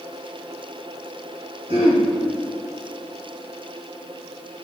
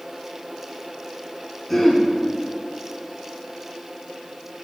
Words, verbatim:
(no speech)